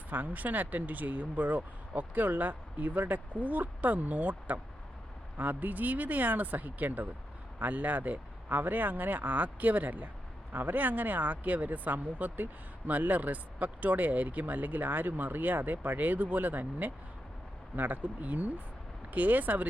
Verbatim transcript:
Function attend ചെയ്യുമ്പോഴോ ഒക്കെയുള്ള ഇവരുടെ കൂർത്ത നോട്ടം അതിജീവിതയാണ് സഹിക്കേണ്ടത്, അല്ലാതെ അവരെ അങ്ങനെ ആക്കിയവരല്ല. അവരെ അങ്ങനെ ആക്കിയവർ സമൂഹത്തിൽ നല്ല റെസ്പെക്റ്റോടെ ആയിരിക്കും, അല്ലെങ്കിൽ ആരും അറിയാതെ പഴയതുപോലെ തന്നെ നടക്കും. In case our